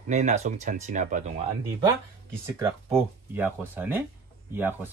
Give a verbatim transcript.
ne na song chan china ba dong an di ba kisik rak po ya ko sa ne ya ko